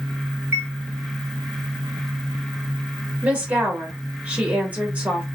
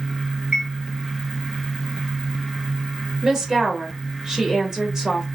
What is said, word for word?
"Miss Gower," she answered softly.